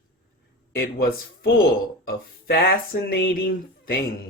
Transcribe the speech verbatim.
It was full of fascinating things.